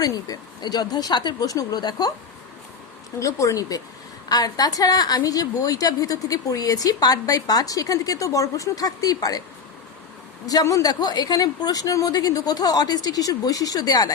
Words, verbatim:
পড়ে নিবে। এই যে অধ্যায় সাতের প্রশ্নগুলো দেখো, এগুলো পড়ে নিবে। আর তাছাড়া আমি যে বইটা ভেতর থেকে পড়িয়েছি পার্ট বাই পার্ট, সেখান থেকে তো বড় প্রশ্ন থাকতেই পারে। যেমন দেখো এখানে প্রশ্নের মধ্যে কিন্তু কোথাও অটিস্টিক শিশুর বৈশিষ্ট্য দেওয়া নাই।